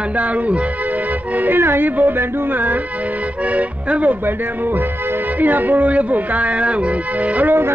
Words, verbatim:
Daru, ina yibo benduma, evo bedemo, ina polo yevo kaera.